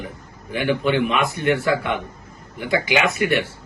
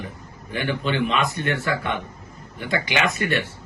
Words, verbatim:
లేదంటే పోనీ మాస్ లీడర్సా? కాదు, ఇదంతా క్లాస్ లీడర్స్.